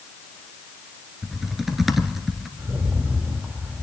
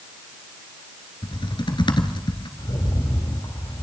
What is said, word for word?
(no speech)